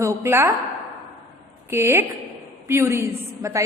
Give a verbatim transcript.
Dhokla, cake, purees. बताइए।